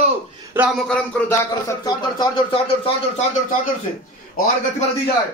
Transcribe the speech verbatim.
राम करम करो, दया करो, सब जोर जोर जोर जोर जोर जोर जोर जोर जोर जोर जोर से और गति बढ़ा दी जाए।